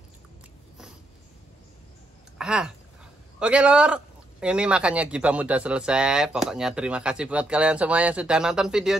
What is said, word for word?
Ah, oke lor, ini makannya Gibam udah selesai. Pokoknya terima kasih buat kalian semua yang sudah nonton videonya.